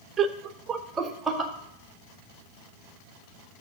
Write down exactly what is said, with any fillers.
What the fuck?